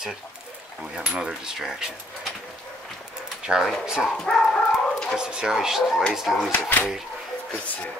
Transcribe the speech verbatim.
Sit. And we have another distraction. Charlie, sit. Good sit. See how he lays down, he's afraid. Good sit.